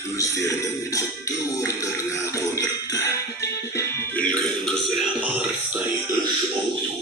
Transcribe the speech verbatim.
өздерінің құтты орындарына қондырыпты. Үлкен қызы Арыстай үш ұл